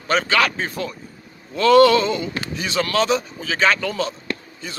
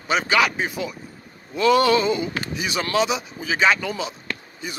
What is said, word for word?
But if God be for you, whoa, he's a mother when you got no mother.